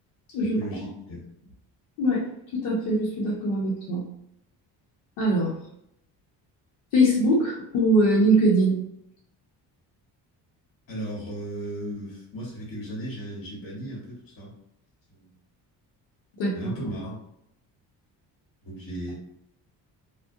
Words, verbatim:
Je crois. logique. Ouais, tout à fait, je suis d'accord avec toi. Alors, Facebook ou euh, LinkedIn? Alors, euh, moi, ça fait quelques années, j'ai j'ai banni un peu tout ça. Ça me- J'en ai un D'accord. peu marre. Donc, j'ai